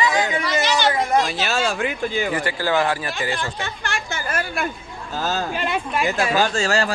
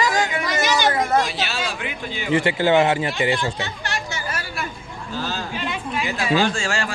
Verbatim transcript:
Mañana frito lleva. ¿Y usted qué le va a dejar ña Teresa a usted? Ah, esta falta, vaya